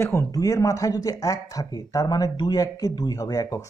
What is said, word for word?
দেখুন দুইয়ের মাথায় যদি এক থাকে তার মানে দুই এককে দুই হবে একক